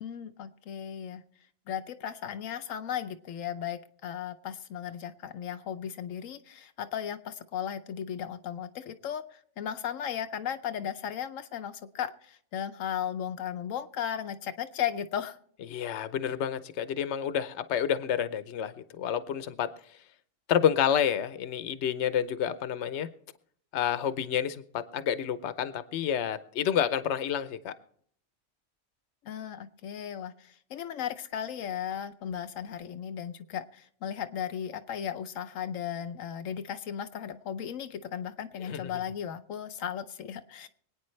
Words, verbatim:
Mmm, oke ya. Berarti perasaannya sama gitu ya, baik, eee, pas mengerjakan yang hobi sendiri atau yang pas sekolah itu di bidang otomotif itu memang sama ya, karena pada dasarnya Mas memang suka dalam hal bongkar-membongkar, ngecek-ngecek gitu? Iya, bener banget sih, Kak. Jadi emang udah, apa ya, udah mendarah daging lah gitu. Walaupun sempat terbengkalai ya, ini idenya dan juga apa namanya, eee, hobinya ini sempat agak dilupakan, tapi ya itu nggak akan pernah hilang sih, Kak. Ah, oke. Wah, ini menarik sekali ya pembahasan hari ini dan juga melihat dari apa ya usaha dan eh, dedikasi Mas terhadap hobi ini gitu kan bahkan pengen coba lagi. Wah, aku salut sih.